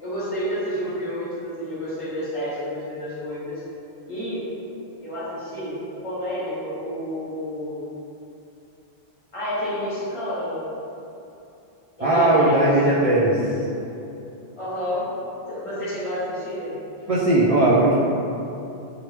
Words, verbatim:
Eu gostei de assistir o filme, tipo assim, eu gostei das festas, eu gostei das coisas. E eu assisti um polêmico, o. Ah, é aquele mexicano. Emílio Ah, o da Pérez. Emília Pérez. Aham. Você chegou a assistir? Tipo assim, ó,